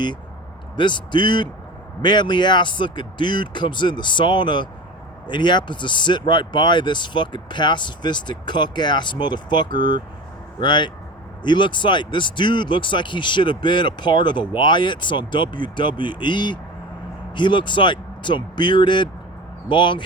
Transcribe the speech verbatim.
This dude, manly ass looking dude, comes in the sauna and he happens to sit right by this fucking pacifistic cuck ass motherfucker, right? He looks like, this dude looks like he should have been a part of the Wyatts on W W E. He looks like some bearded, long